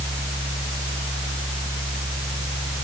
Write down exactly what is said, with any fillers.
(no speech)